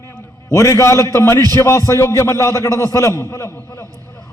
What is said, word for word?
ഒരു കാലത്ത് മനുഷ്യവാസയോഗ്യമല്ലാതെ കിടന്ന സ്ഥലം